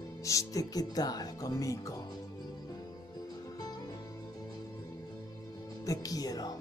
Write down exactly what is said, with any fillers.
Stick it dale conmigo. Te quiero.